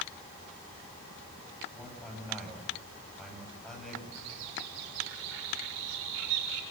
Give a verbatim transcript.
one one nine minus Alex